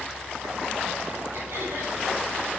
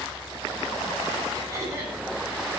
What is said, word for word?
(no speech)